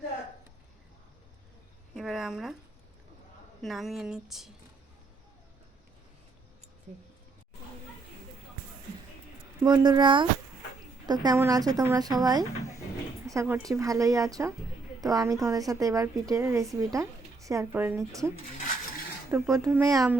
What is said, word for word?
এবারে আমরা নামিয়ে নিচ্ছি। বন্ধুরা তো কেমন আছো তোমরা সবাই? আশা করছি ভালোই আছো। তো আমি তোমাদের সাথে এবার পিঠের রেসিপিটা শেয়ার করে নিচ্ছি। তো প্রথমে আমরা